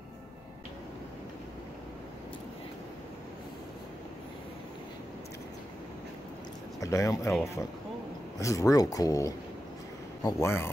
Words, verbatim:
A damn elephant. This is real cool. Oh, wow.